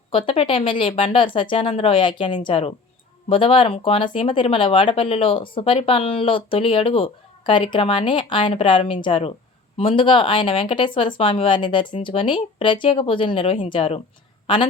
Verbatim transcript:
Kothapeta MLA Bandaru Satyananda Rao వ్యాఖ్యానించారు. బుధవారం కోనసీమ తిరుమల వాడపల్లిలో సుపరిపాలనలో తొలి అడుగు కార్యక్రమాన్ని ఆయన ప్రారంభించారు. ముందుగా ఆయన వెంకటేశ్వర స్వామి వారిని దర్శించుకొని ప్రత్యేక పూజలు నిర్వహించారు. అనంతరం